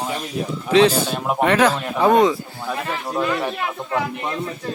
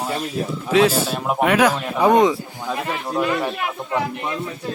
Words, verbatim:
Please.